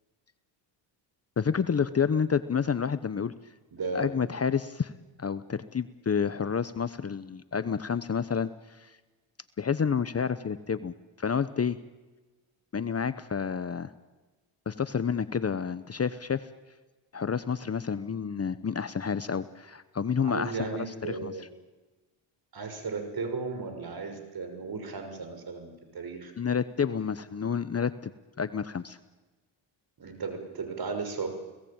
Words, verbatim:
ففكرة الاختيار إن أنت مثلا الواحد لما يقول ده أجمد حارس أو ترتيب حراس مصر الأجمد خمسة مثلا، بيحس إنه مش هيعرف يرتبهم. فأنا قلت إيه، بما إني معاك ف بستفسر منك كده، أنت شايف شايف حراس مصر مثلا مين مين أحسن حارس، أو أو مين هم عاوز أحسن يعني حراس في تاريخ ت- مصر؟ عايز ترتبهم ولا عايز ت- نقول خمسة مثلا في التاريخ؟ نرتبهم مثلا، نقول نرتب أجمد خمسة. انت بت... بتعلي الصوت.